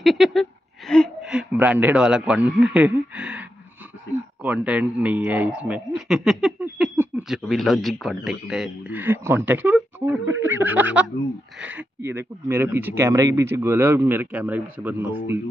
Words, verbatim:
Branded वाला content नहीं है इसमें। जो भी लॉजिक कॉन्टेक्ट है कॉन्टेक्ट। ये देखो मेरे पीछे कैमरे के पीछे गोले और मेरे कैमरे के पीछे बहुत मस्ती।